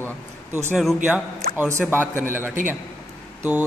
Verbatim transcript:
हुआ, तो उसने रुक गया और उससे बात करने लगा, ठीक है। तो